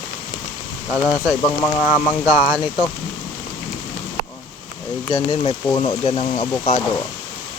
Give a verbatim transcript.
lalo na sa ibang mga manggahan ito. Eh dyan din may puno dyan ng avocado.